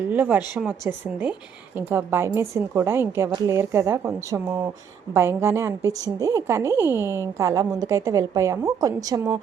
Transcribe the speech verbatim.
Full వర్షం వచ్చేసింది. ఇంకా భయం వేసింది కూడా, ఇంకెవరు లేరు కదా, కొంచెము భయంగానే అనిపించింది. కానీ ఇంకా అలా ముందుకైతే వెళ్ళిపోయాము. కొంచెము